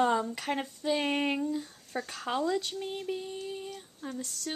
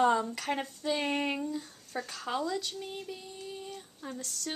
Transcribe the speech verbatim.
um, kind of thing for college, maybe? I'm assuming.